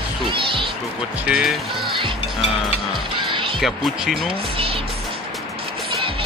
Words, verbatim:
তো হচ্ছে ক্যাপুচিনো